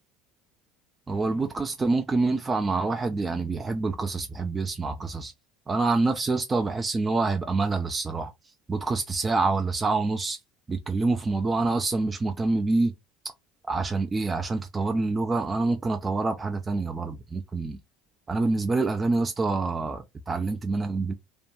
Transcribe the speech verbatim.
هو البودكاست ممكن ينفع مع واحد يعني بيحب القصص، بيحب يسمع قصص. انا عن نفسي يا اسطى بحس ان هو هيبقى ملل الصراحه. بودكاست ساعه ولا ساعه ونص بيتكلموا في موضوع انا اصلا مش مهتم بييه. عشان ايه؟ عشان تطور لي اللغه، انا ممكن اطورها بحاجه تانية برضه ممكن. انا بالنسبه لي الاغاني يا اسطى اتعلمت منها.